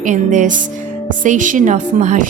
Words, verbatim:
in this session of Mahashivratri